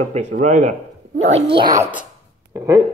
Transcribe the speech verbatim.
Professor Ryder. Not yet. Okay.